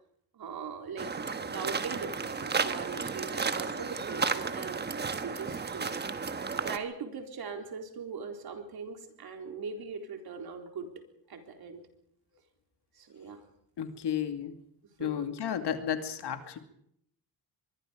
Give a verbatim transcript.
uh, like counting the try to give chances to uh, some things, and maybe it will turn out good at the end. So yeah. Okay. So yeah, that that's actually